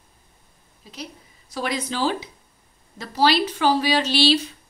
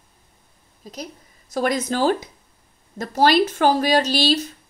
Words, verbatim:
Okay. So what is node? The point from where leaf